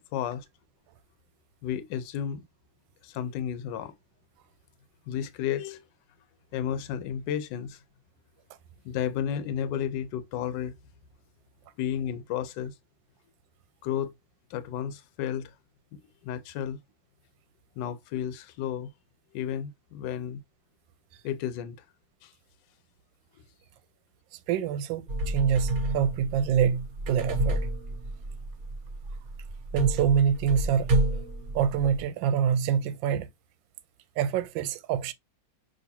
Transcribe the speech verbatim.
First, we assume something is wrong. This creates emotional impatience, the abana- inability to tolerate being in process, growth that once felt natural now feels slow even when it isn't. Speed also changes how people relate to the effort. When so many things are automated or uh, simplified, effort feels optional.